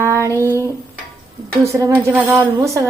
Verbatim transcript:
आणि दुसरं म्हणजे माझा ऑलमोस्ट सगळा